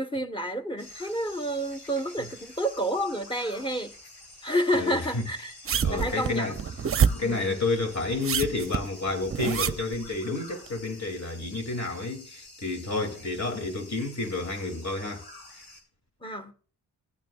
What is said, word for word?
phim lại lúc này nó thấy nó tôi rất là tối cổ hơn người ta vậy he. Ừ. cái, cái này cái này là tôi phải giới thiệu vào một vài bộ phim rồi cho Tiên Trì, đúng chắc cho Tiên Trì là diễn như thế nào ấy. Thì thôi, thì đó để tôi kiếm phim rồi hai người cùng coi ha. Wow.